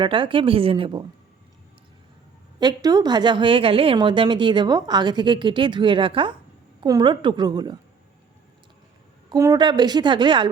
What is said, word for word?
মশলাটাকে ভেজে নেব। একটু ভাজা হয়ে গেলে এর মধ্যে আমি দিয়ে দেবো আগে থেকে কেটে ধুয়ে রাখা কুমড়োর টুকরোগুলো। কুমড়োটা বেশি থাকলে আলু